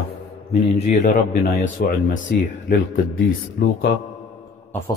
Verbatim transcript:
من إنجيل ربنا يسوع المسيح للقديس لوقا